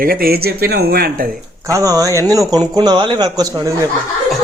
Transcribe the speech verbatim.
అయితే ఏం చెప్పినా ఊహే అంటది. కాదా, అన్ని నువ్వు కొనుక్కున్నావా లేదా? క్వశ్చన్ అడిగింది చెప్పు.